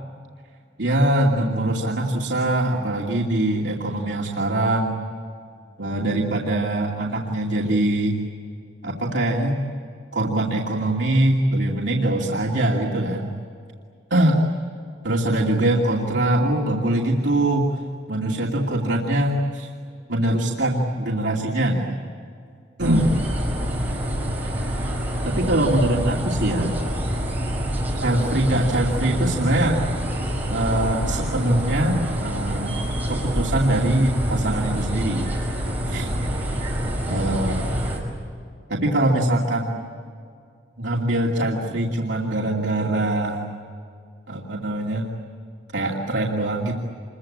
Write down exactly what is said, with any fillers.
Ya, ngurus anak susah, apalagi di ekonomi yang sekarang. Eh, daripada anaknya jadi apa kayaknya korban ekonomi, lebih mending gak usah aja gitu kan. Terus ada juga yang kontra, oh nggak boleh gitu. Manusia tuh kodratnya meneruskan generasinya. Tapi kalau menurut aku sih ya, child free gak child free itu sebenarnya uh, sepenuhnya uh, keputusan dari pasangan itu sendiri. Uh, tapi kalau misalkan ngambil child free cuman gara-gara apa namanya kayak tren doang gitu,